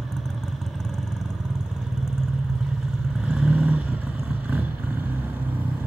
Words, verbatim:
(no speech)